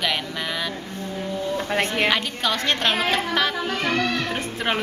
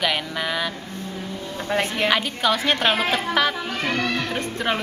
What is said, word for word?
Gak enak. Apalagi ya? Adit kaosnya terlalu ketat, terus terlalu